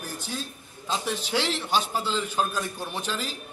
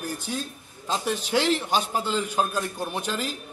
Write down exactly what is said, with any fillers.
পেয়েছি তাতে সেই হাসপাতালের সরকারি কর্মচারী